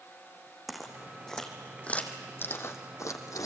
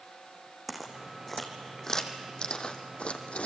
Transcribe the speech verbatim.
(no speech)